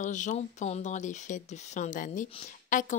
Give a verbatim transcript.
Argent pendant les fêtes de fin d'année a